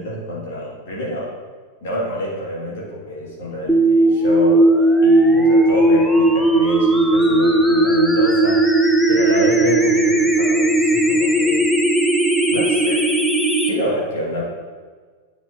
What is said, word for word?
encontrado. Primero, grabar con esto realmente porque es un reality show y entre todo me terminé y me parece muy talentosa, pero a la vez es muy pesado. Entonces, como que, no sé, quiero ver qué onda.